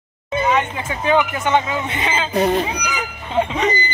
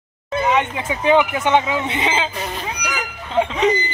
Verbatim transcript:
आज देख सकते हो कैसा लग रहा हूँ मैं।